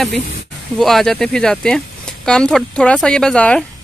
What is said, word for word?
अभी वो आ जाते हैं फिर जाते हैं। काम थो, थोड़ा सा ये बाजार